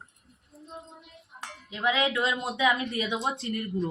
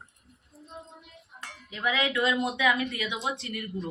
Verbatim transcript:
এবারে ডোয়ের মধ্যে আমি দিয়ে দেবো চিনির গুঁড়ো।